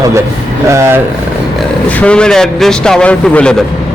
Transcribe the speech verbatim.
হবে। শোরুমের অ্যাড্রেসটা আবার একটু বলে দেন।